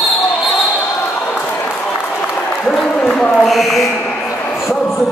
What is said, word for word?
Substitute.